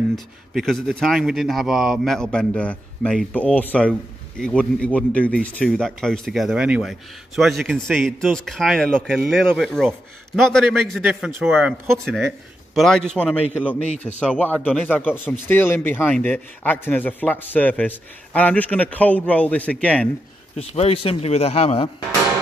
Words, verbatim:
because at the time we didn't have our metal bender made, but also it wouldn't it wouldn't do these two that close together anyway. So as you can see, it does kind of look a little bit rough. Not that it makes a difference for where I'm putting it, but I just want to make it look neater. So what I've done is I've got some steel in behind it, acting as a flat surface, and I'm just going to cold roll this again, just very simply with a hammer.